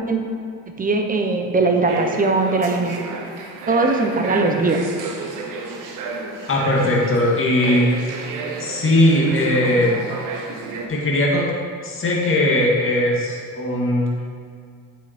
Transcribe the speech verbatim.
se pide eh, de la hidratación, de la alimentación, todo eso se encargan los guías. Ah, perfecto. Y sí, eh, te quería contar, sé que es un